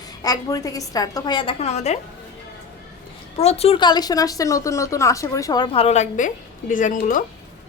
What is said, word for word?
এক ভরি থেকে স্টার্ট। তো ভাইয়া দেখেন আমাদের প্রচুর কালেকশন আসছে নতুন নতুন, আশা করি সবার ভালো লাগবে ডিজাইনগুলো।